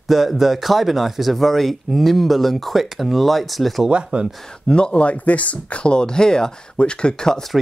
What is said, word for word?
The, the Khyber knife is a very nimble and quick and light little weapon, not like this clod here, which could cut three